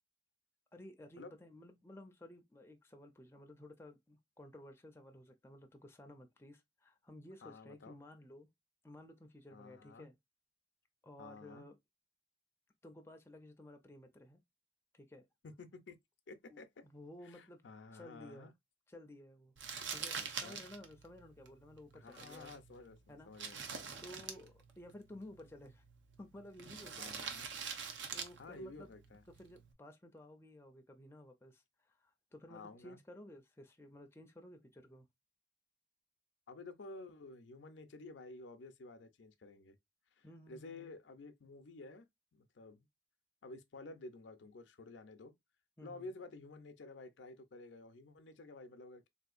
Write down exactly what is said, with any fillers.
अरे अरे मतलब। पता है, मतलब मतलब सॉरी, एक सवाल पूछना, मतलब थोड़ा सा कंट्रोवर्शियल सवाल हो सकता है, मतलब तो गुस्सा ना मत प्लीज। हम ये हाँ सोच हाँ, रहे हैं कि बताओ। मान लो, मान लो तुम फ्यूचर में गए, ठीक हाँ है, और हाँ। अ, तुमको पता चला कि जो तुम्हारा प्रिय मित्र है, ठीक है, वो मतलब चल दिया, हाँ चल दिया है वो, ठीक है, समझ रहे हाँ हो ना, समझ रहे हो ना क्या बोल रहे हैं, मतलब ऊपर हाँ चला गया हाँ हाँ, ऐसे, समझ रहा है ना, समझ रहा हूँ। तो या फिर तुम ही ऊपर चले गए मतलब ये भी तो हो सकता है। हाँ तो हाँ, फिर ये भी हो मतलब, सकता है। तो फिर जब पास्ट में तो आओगे ही आओगे कभी ना वापस, तो फिर हाँ, मतलब आऊंगा। चेंज करोगे उस हिस्ट्री, मतलब चेंज करोगे फ्यूचर को? अबे देखो, ह्यूमन नेचर ही है भाई, ऑब्वियस सी बात है, चेंज करेंगे। हम्म हम्म जैसे हम्म अभी एक मूवी है, मतलब अब स्पॉइलर दे दूंगा तुमको, छोड़ जाने दो। हम्म मतलब हम्म, ऑब्वियस सी बात है, ह्यूमन नेचर है भाई, ट्राई तो करेगा। और ह्यूमन नेचर क्या भाई, मतलब अगर